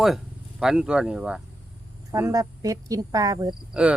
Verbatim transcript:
โอ้ยฝันตัวนี้ว่าฝันแบบเป็ดกินปลาเบิดเออ